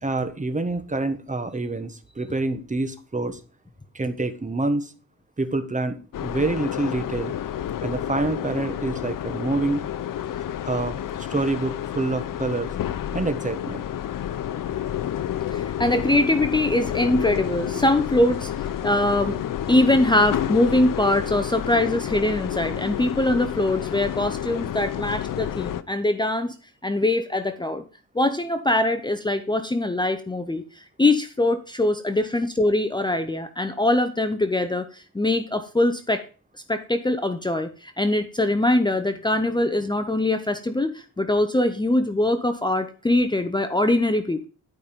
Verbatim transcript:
or even in current uh, events. Preparing these floats can take months. People plan very little detail, and the final parade is like a moving uh, storybook full of colors and excitement. And the creativity is incredible. Some floats um, even have moving parts or surprises hidden inside, and people on the floats wear costumes that match the theme, and they dance and wave at the crowd. Watching a parrot is like watching a live movie. Each float shows a different story or idea, and all of them together make a full spec- spectacle of joy. And it's a reminder that Carnival is not only a festival but also a huge work of art created by ordinary people.